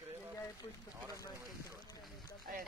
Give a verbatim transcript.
E aí depois